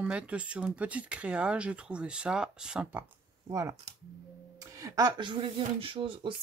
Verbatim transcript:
mettre sur une petite créa, j'ai trouvé ça sympa. Voilà. Ah, je voulais dire une chose aussi.